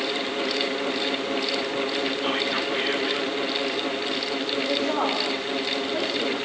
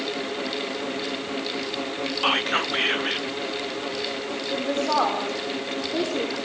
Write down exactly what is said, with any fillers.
Molly, come here, man.